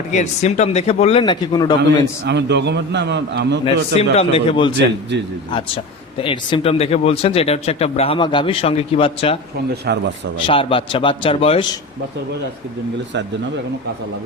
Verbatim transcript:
Symptom দেখে বললেন নাকি কোনো ডকুমেন্টস? আমি ডকুমেন্ট না, আমি সিমটম দেখে বলছেন। জি জি। আচ্ছা, তো এর সিমটম দেখে বলছেন যে এটা হচ্ছে একটা ব্রাহ্মা গাভীর সঙ্গে কি বাচ্চা? সঙ্গে ষাঁড় বাচ্চা। ষাঁড় বাচ্চা। বাচ্চার বয়স? বাচ্চার বয়স আজকের দিন গেলে চার দিন হবে, এখনো কাঁচা লাগবে।